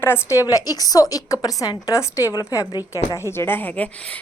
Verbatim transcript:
Trustable ਹੈ, ਇੱਕ ਸੌ ਇੱਕ ਪਰਸੈਂਟ ਟਰਸਟੇਬਲ ਫੈਬਰਿਕ ਹੈਗਾ ਇਹ ਜਿਹੜਾ ਹੈਗਾ।